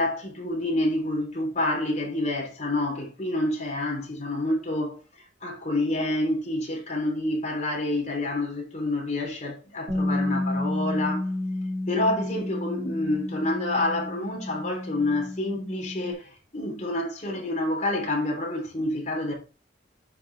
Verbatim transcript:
L'attitudine di cui tu parli che è diversa, no? Che qui non c'è, anzi sono molto accoglienti, cercano di parlare italiano se tu non riesci a, a trovare una parola. Però ad esempio, com- mh, tornando alla pronuncia, a volte una semplice intonazione di una vocale cambia proprio il significato del